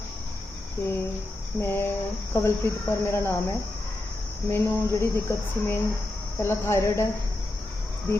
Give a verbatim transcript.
ਤੇ मैं कवलप्रीत कौर मेरा नाम है। मैनू जिहड़ी दिक्कत सी मेन पहला थायराइड है,